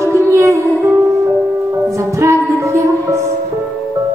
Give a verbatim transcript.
Nie zapragnę gwiazd.